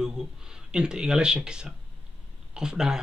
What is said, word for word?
انت igala shakisa qof dhahay